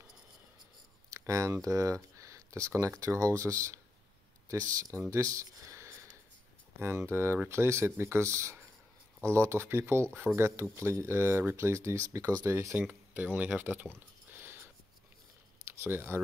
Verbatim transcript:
and uh, disconnect two hoses, this and this, and uh, replace it, because a lot of people forget to play, uh, replace these because they think they only have that one. So yeah, I